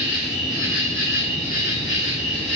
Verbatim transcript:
(no speech)